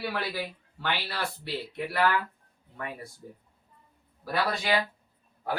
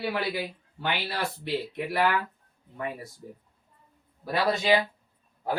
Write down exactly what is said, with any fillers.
મળી ગઈ માઇનસ બે. કેટલા? માઇનસ બે. બરાબર છે. હવે